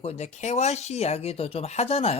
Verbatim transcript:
그 이제 케이와이씨 이야기도 좀 하잖아요.